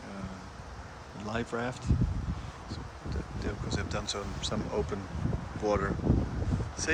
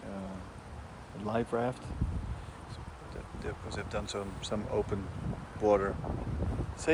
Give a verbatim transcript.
uh, a life raft, so that, because they've done some some open water